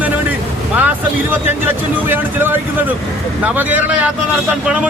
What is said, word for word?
വേണ്ടി മാസം ഇരുപത്തിയഞ്ച് ലക്ഷം രൂപയാണ് ചിലവഴിക്കുന്നത്. നവകേരള യാത്ര നടത്താൻ പണം